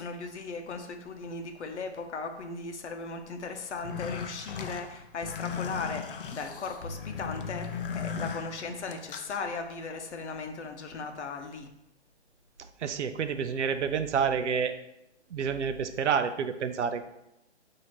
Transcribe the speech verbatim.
sono gli usi e consuetudini di quell'epoca, quindi sarebbe molto interessante riuscire a estrapolare dal corpo ospitante eh, la conoscenza necessaria a vivere serenamente una giornata lì. Eh sì, e quindi bisognerebbe pensare che, bisognerebbe sperare più che pensare